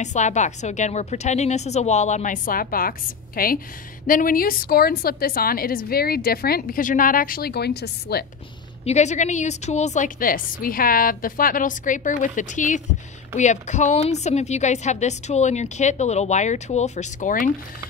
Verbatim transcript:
my slab box. So again, we're pretending this is a wall on my slab box, okay? Then when you score and slip this on, it is very different because you're not actually going to slip. You guys are gonna use tools like this. We have the flat metal scraper with the teeth. We have combs. Some of you guys have this tool in your kit, the little wire tool for scoring.